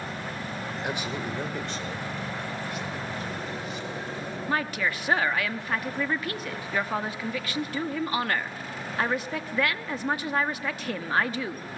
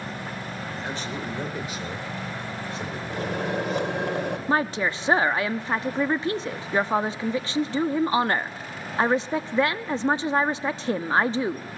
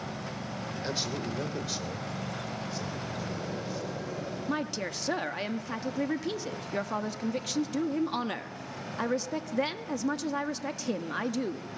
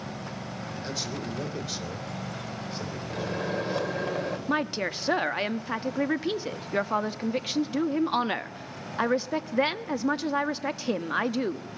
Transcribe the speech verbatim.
Absolutely nothing, sir. My dear sir, I emphatically repeat it. Your father's convictions do him honor. I respect them as much as I respect him. I do.